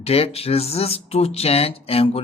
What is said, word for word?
that resist to change angular